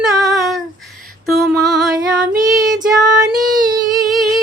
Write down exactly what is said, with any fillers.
না তোমায় আমি জানি।